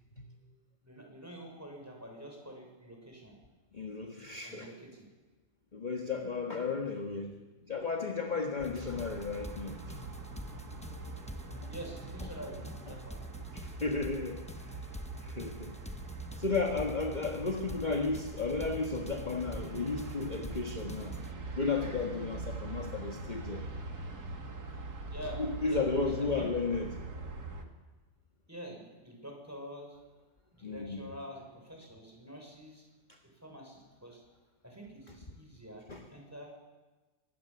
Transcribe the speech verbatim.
They not, they don't even call it Japa. They just call it relocation. In Europe. I'm relocating. But it's Japa, they're running away. Japa, I think Japa is now in dictionary right Yes, it's So that um, um, uh, most people now use another means of Japan now. They use through education now. Going out to go and do master from master, they stay there. Yeah. These are the ones who are learned. Yeah, the doctors, the mm-hmm. lecturers, the professors, the nurses, the pharmacists. Because I think it is easier to enter